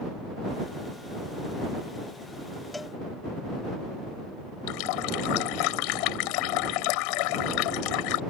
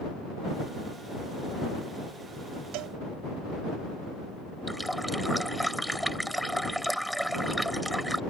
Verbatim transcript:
(no speech)